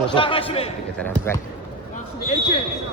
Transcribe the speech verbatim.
Peki taraf ver.